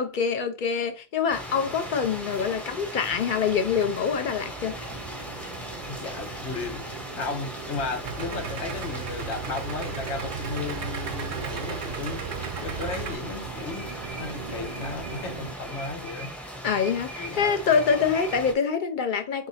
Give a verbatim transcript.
Ô kê, ô kê. Nhưng mà ông có từng, ờ, gọi là, cắm trại hoặc là dựng lều ngủ ở Đà Lạt chưa? Dạ, lều hông, nhưng mà nếu mà tôi thấy có nhiều người đàn đông quá, người ta ra ban công viên cũng tôi thấy gì cũng thoải mái vậy đó. À, vậy hả? Thế tôi tôi tôi thấy tại vì tôi thấy trên Đà Lạt nay